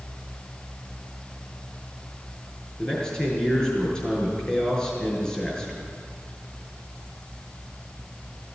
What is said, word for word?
The next ten years were a time of chaos and disaster.